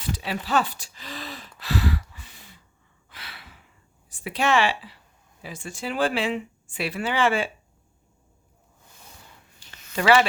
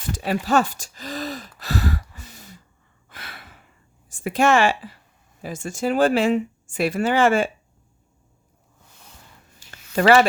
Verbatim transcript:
and puffed. It's the cat. There's the Tin Woodman saving the rabbit. The rabbit